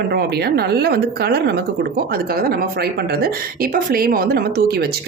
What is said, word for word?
பண்ணுறோம் அப்படின்னா நல்லா வந்து கலர் நமக்கு கொடுக்கும். அதுக்காக தான் நம்ம ஃப்ரை பண்ணுறது. இப்போ ஃப்ளேமை வந்து நம்ம தூக்கி வச்சுக்கலாம்.